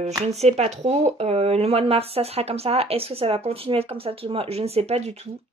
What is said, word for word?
Je ne sais pas trop. Euh, le mois de mars, ça sera comme ça. Est-ce que ça va continuer à être comme ça tout le mois? Je ne sais pas du tout.